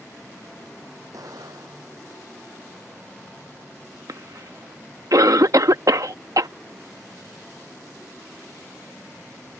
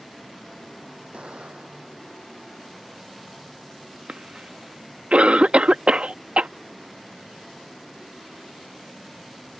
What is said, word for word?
(no speech)